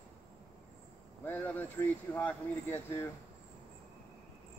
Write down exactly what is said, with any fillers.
Landed up in the tree too high for me to get to.